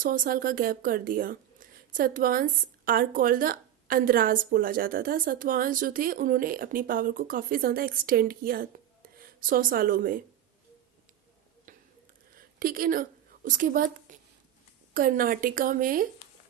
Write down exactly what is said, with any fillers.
सौ साल का गैप कर दिया। सतवाहन्स आर कॉल्ड द अंधराज बोला जाता था। सतवाहन्स जो थे उन्होंने अपनी पावर को काफ़ी ज़्यादा एक्सटेंड किया सौ सालों में, ठीक है ना। उसके बाद कर्नाटका में